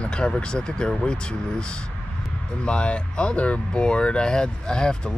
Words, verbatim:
the cover because I think they were way too loose. In my other board, I had I have to